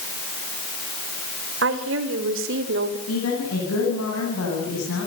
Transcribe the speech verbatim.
I hear you received no. Even a good modern boat is not